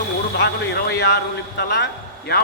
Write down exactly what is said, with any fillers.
మూడు భాగులు ఇరవై ఆరు లిప్తల